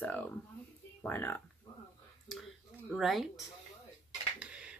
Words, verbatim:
So why not? Right?